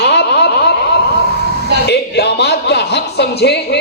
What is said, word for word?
आप एक दामाद का हक समझे